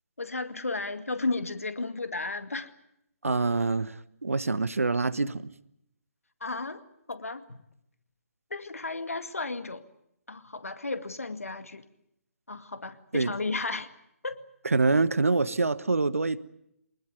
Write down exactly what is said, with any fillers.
我猜不出来，要不你直接公布答案吧？呃，我想的是垃圾桶。啊，好吧，但是它应该算一种啊，好吧，它也不算家具啊，好吧，非常对，厉害。可能可能我需要透露多一